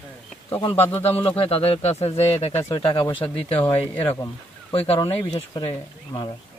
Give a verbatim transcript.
তখন বাধ্যতামূলক হয় তাদের কাছে যে দেখা যাচ্ছে ওই টাকা পয়সা দিতে হয়, এরকম ওই কারণেই বিশেষ করে মারা।